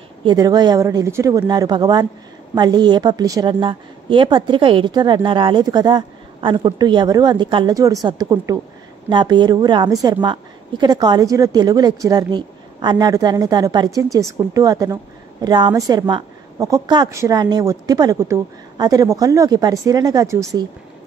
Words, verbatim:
ఎదురుగా ఎవరో నిలుచుని ఉన్నారు. భగవాన్, మళ్ళీ ఏ పబ్లిషర్ అన్నా ఏ పత్రిక ఎడిటర్ అన్నా రాలేదు కదా అనుకుంటూ ఎవరు అంది కళ్ళజోడు సర్దుకుంటూ. నా పేరు రామశర్మ, ఇక్కడ కాలేజీలో తెలుగు లెక్చరర్ని అన్నాడు తనని తాను పరిచయం చేసుకుంటూ అతను. రామశర్మ ఒక్కొక్క అక్షరాన్నే ఒత్తి పలుకుతూ అతడి ముఖంలోకి పరిశీలనగా చూసి,